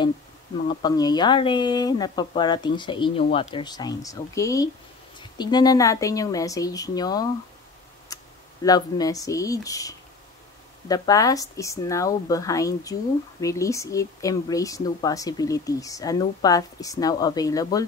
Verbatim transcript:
mga pangyayari na paparating sa inyo water signs. Okay? Tignan na natin yung message nyo. Love message. The past is now behind you. Release it. Embrace new possibilities. A new path is now available